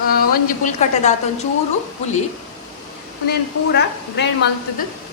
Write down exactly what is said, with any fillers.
ಒಂಜಿ ಪುಲ್ಕಟ್ಟದಾತ ಒಂಚೂರು ಪುಲಿ ಉನೇನು ಪೂರ ಗ್ರೈಂಡ್ ಮಲ್ತದ್ದು